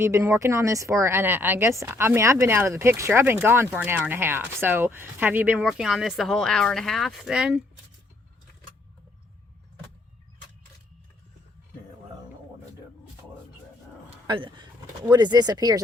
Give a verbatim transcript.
We've been working on this for, and I guess, I mean, I've been out of the picture. I've been gone for an hour and a half. So, have you been working on this the whole hour and a half then? Yeah, well, I don't know what I did with the plugs right now. Uh, what is this up here?